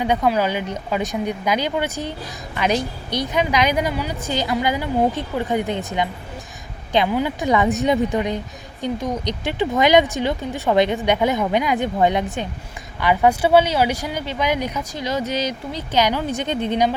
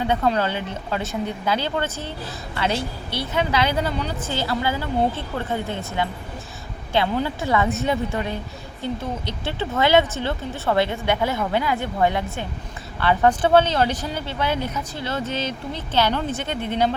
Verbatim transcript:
দেখো আমরা already audition দিতে দাঁড়িয়ে পড়েছি। আর এই এইখানে দাঁড়িয়ে দাঁড়িয়ে মনে হচ্ছে আমরা যেন মৌখিক পরীক্ষা দিতে গেছিলাম। কেমন একটা লাগছিল ভিতরে, কিন্তু একটু একটু ভয় লাগছিল, কিন্তু সবাইকে তো দেখালে হবে না যে ভয় লাগছে। আর ফার্স্ট অফ অল এই অডিশনের পেপারে লেখা ছিল যে তুমি কেন নিজেকে দিদি নাম্বার